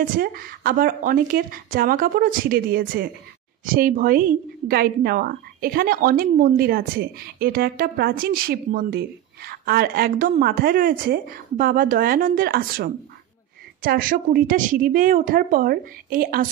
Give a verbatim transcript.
হয়েছে, আবার অনেকের জামা কাপড়ও ছিঁড়ে দিয়েছে। সেই ভয়েই গাইড নেওয়া। এখানে অনেক মন্দির আছে, এটা একটা প্রাচীন শিব মন্দির, আর একদম মাথায় রয়েছে বাবা দয়ানন্দের আশ্রম। চারশো কুড়িটা সিঁড়ি বেয়ে ওঠার পর এই